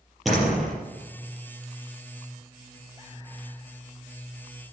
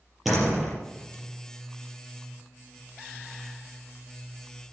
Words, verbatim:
(no speech)